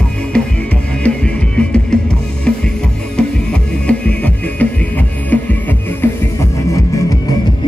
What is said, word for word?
(no speech)